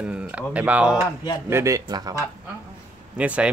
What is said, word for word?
ไอ้เบาเด็ดๆนะครับนี่ใส่